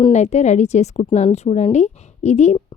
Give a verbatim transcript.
అయితే రెడీ చేసుకుంటున్నాను చూడండి. ఇది